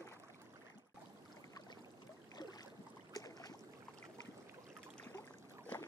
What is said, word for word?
(no speech)